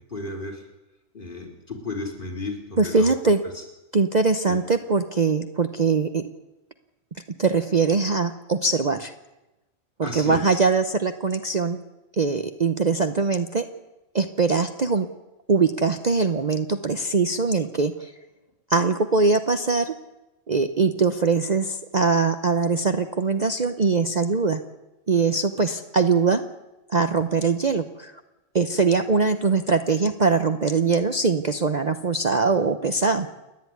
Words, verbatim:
puede haber, eh, tú puedes medir Pues donde la otra fíjate, persona. qué interesante porque, porque eh, te refieres a observar, porque Así más es. allá de hacer la conexión, eh, interesantemente, esperaste o ubicaste el momento preciso en el que algo podía pasar, eh, y te ofreces a, a dar esa recomendación y esa ayuda. Y eso pues ayuda a romper el hielo. Eh, sería una de tus estrategias para romper el hielo sin que sonara forzado o pesado.